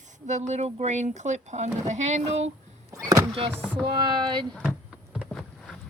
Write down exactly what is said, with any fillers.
the little green clip under the handle and just slide